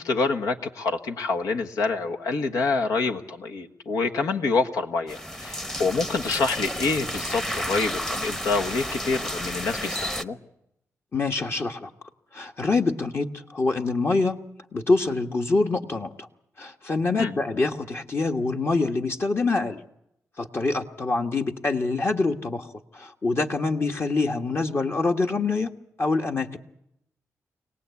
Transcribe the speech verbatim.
شُفت جاري مركّب خراطيم حوالين الزرع وقال لي ده ري بالتنقيط وكمان بيوفّر مَيّة. هو ممكن تشرح لي إيه بالضبط الري بالتنقيط ده وليه كتير من الناس بيستخدموه؟ ماشي هشرح لك. الري بالتنقيط هو إن المية بتوصل للجذور نقطة نقطة، فالنبات إمم، بقى بياخد احتياجه والمية اللي بيستخدمها أقل. فالطريقة طبعا دي بتقلل الهدر والتبخر، وده كمان بيخليها مناسبة للأراضي الرملية أو الأماكن.